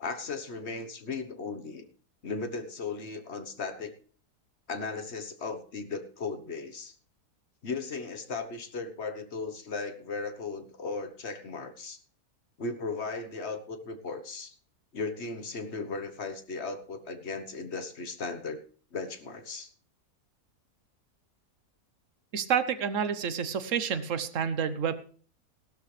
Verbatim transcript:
Access remains read-only, limited solely on static analysis of the, the code base, using established third-party tools like Veracode or checkmarks. We provide the output reports. Your team simply verifies the output against industry standard benchmarks. Static analysis is sufficient for standard web